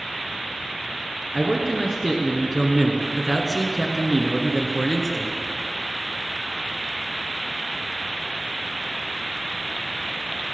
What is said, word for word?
I worked in my stateroom until noon, without seeing Captain Nemo even for an instant.